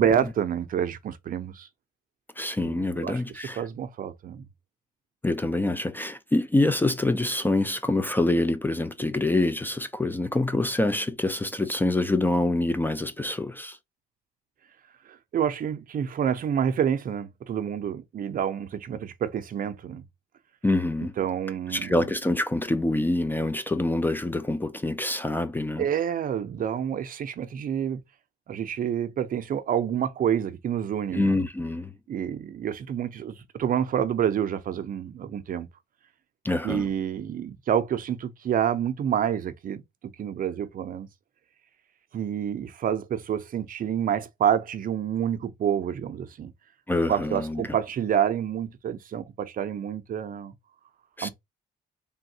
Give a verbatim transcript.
Aberta, né, interage com os primos. Sim, é Eu acho que verdade. isso faz uma falta. Eu também acho. E e essas tradições, como eu falei ali, por exemplo, de igreja, essas coisas, né, como que você acha que essas tradições ajudam a unir mais as pessoas? Eu acho que que fornece uma referência, né, pra todo mundo e dá um sentimento de pertencimento, né. Uhum. Então Acho que aquela questão de contribuir, né, onde todo mundo ajuda com um pouquinho que sabe, né. é, dá um esse sentimento de a gente pertence a alguma coisa aqui que nos une, né. Uhum. E e eu sinto muito isso. Eu tô morando fora do Brasil já faz algum algum tempo. Aham. E que é algo que eu sinto que há muito mais aqui do que no Brasil, pelo menos, que faz as pessoas se sentirem mais parte de um único povo, digamos assim. O fato delas Aham, legal. compartilharem muita tradição, compartilharem muita